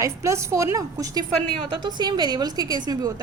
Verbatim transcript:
five plus four ना, कुछ differ नहीं होता, तो सेम वेरिएबल्स के केस में भी होता